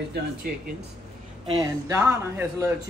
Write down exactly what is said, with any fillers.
has done chickens, and Donna has loved chickens.